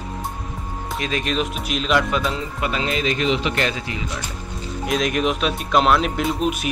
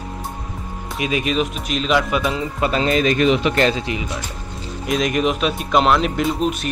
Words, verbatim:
ये देखिए दोस्तों चील काट पतंग पतंग है। ये देखिए दोस्तों कैसे चील काट है। ये देखिए दोस्तों इसकी कमान बिल्कुल